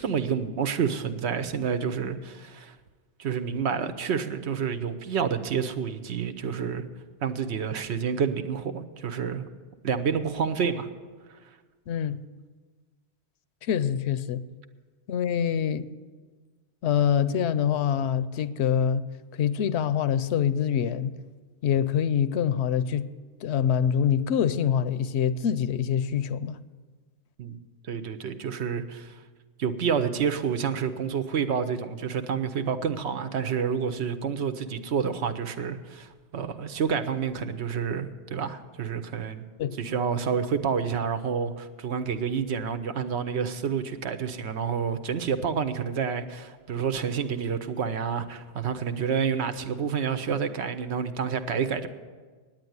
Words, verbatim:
这么一个模式存在，现在就是就是明白了，确实就是有必要的接触，以及就是让自己的时间更灵活，就是两边都不荒废嘛。嗯，确实确实，因为呃这样的话，这个可以最大化的社会资源，也可以更好的去呃满足你个性化的一些自己的一些需求嘛。嗯，对对对，就是有必要的接触，像是工作汇报这种，就是当面汇报更好啊。但是如果是工作自己做的话，就是呃修改方面可能就是对吧？就是可能只需要稍微汇报一下，然后主管给个意见，然后你就按照那个思路去改就行了。然后整体的报告你可能在比如说呈现给你的主管呀，啊他可能觉得有哪几个部分要需要再改，你然后你当下改一改就